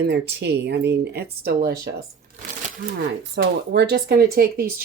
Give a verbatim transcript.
in their tea. I mean, it's delicious. All right, so we're just going to take these